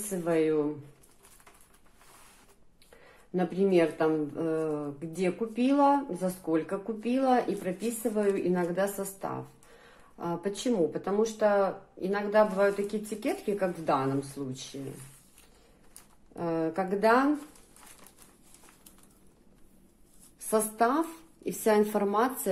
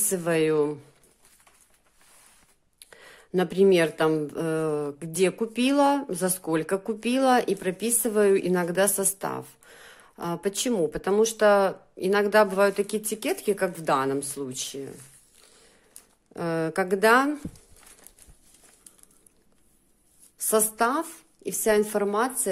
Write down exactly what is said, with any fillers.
Записываю, например, там, где купила, за сколько купила, и прописываю иногда состав. Почему? Потому что иногда бывают такие этикетки, как в данном случае, когда состав и вся информация